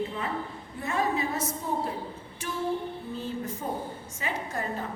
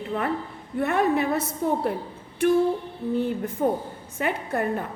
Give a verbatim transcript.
one. You have never spoken to me before, said Karna.